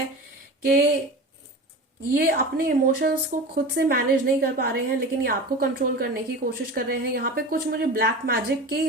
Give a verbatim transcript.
कि ये अपने इमोशंस को खुद से मैनेज नहीं कर पा रहे हैं, लेकिन ये आपको कंट्रोल करने की कोशिश कर रहे हैं। यहाँ पे कुछ मुझे ब्लैक मैजिक की